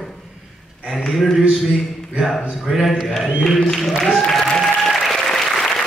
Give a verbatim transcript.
And he introduced me, yeah, it was a great idea, and he introduced me to this guy.